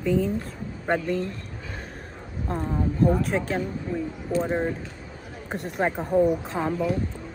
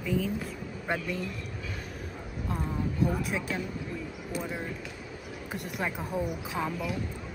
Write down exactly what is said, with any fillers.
beans, red beans, um, whole chicken. We ordered, because it's like a whole combo.